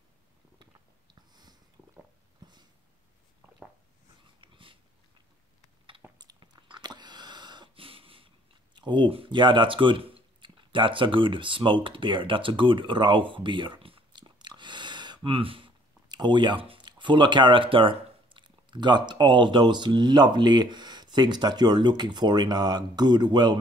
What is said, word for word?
Oh, yeah, that's good. That's a good smoked beer. That's a good Rauch beer. Mm. Oh yeah, full of character. Got all those lovely things that you're looking for in a good, well